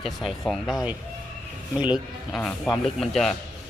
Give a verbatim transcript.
จะใส่ของได้ไม่ลึกอ่าความลึกมันจะ